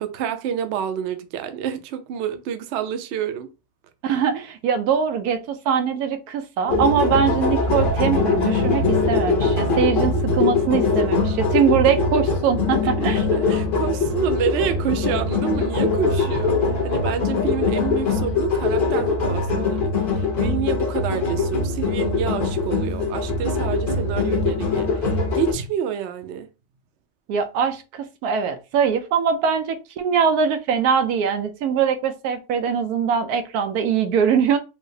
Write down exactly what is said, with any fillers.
Böyle karakterine bağlanırdık yani. Çok mu duygusallaşıyorum? Ya doğru, getto sahneleri kısa ama bence Nicole tempoyu düşürmek istememiş. Ya, seyircinin sıkılmasını istememiş. Ya Timberlake koşsun. Koşsun da nereye koşuyor anladın mı? Niye koşuyor? Hani bence filmin en büyük sorunu karakter motivasyonu. Will niye bu kadar cesur? Sylvie niye aşık oluyor? Aşkları sadece senaryo gereği. Geçmiyor yani. Ya aşk kısmı evet zayıf ama bence kimyaları fena değil. Yani Timberlake ve Seyfried en azından ekranda iyi görünüyor.